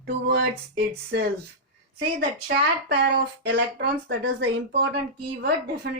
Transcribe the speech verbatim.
towards itself. Say the shared pair of electrons, that is the important keyword. Definitely